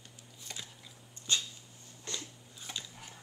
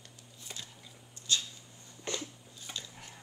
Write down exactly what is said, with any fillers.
(no speech)